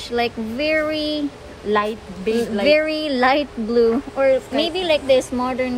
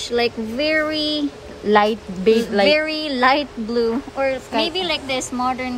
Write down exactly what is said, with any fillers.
like very light, big, light. very light blue, or maybe like this modern